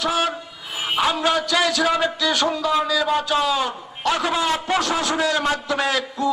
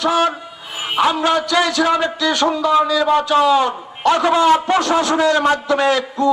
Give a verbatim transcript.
আমরা চেয়েছিলাম একটি সুন্দর নির্বাচন অথবা প্রশাসনের মাধ্যমে